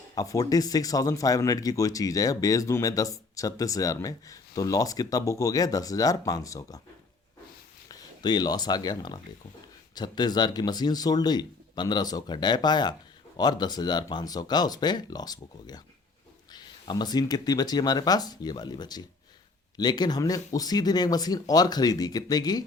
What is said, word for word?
अब forty six thousand five hundred की कोई चीज़ है, बेच दूँ मैं दस छत्तीस हज़ार में, तो लॉस कितना बुक हो गया, दस हज़ार पाँच सौ का। तो ये लॉस आ गया हमारा। देखो छत्तीस हज़ार की मशीन सोल्ड हुई, पंद्रह सौ का डैप आया और दस हज़ार पाँच सौ का उस पर लॉस बुक हो गया। अब मशीन कितनी बची हमारे पास, ये वाली बची, लेकिन हमने उसी दिन एक मशीन और खरीदी, कितने की,